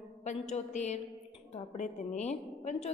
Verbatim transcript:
પંચોતેર, તો આપણે તેને પંચોતેર